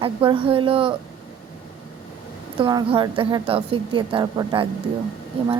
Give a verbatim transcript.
একবার হইলো তোমার ঘর দেখার তৌফিক দিয়ে তারপর ডাক দিও। ইমান